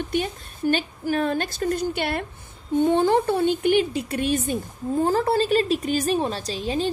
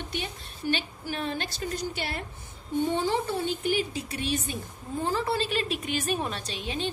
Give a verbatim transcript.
होती है। Next condition क्या है, मोनोटोनिकली डिक्रीजिंग, मोनोटोनिकली डिक्रीजिंग होना चाहिए, यानी